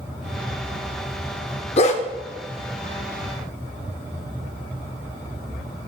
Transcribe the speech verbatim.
(no speech)